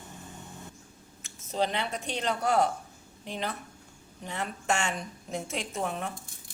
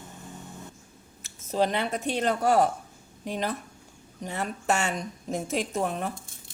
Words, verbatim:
ส่วนน้ำกะทิเราก็นี่เนาะน้ำตาลหนึ่งถ้วยตวงเนาะ